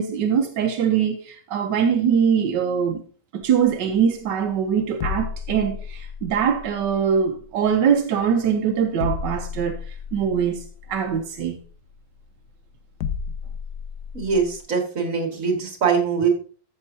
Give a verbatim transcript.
you know, especially uh, when he uh, chose any spy movie to act in, that uh, always turns into the blockbuster movies, I would say. Yes, definitely. The spy movie.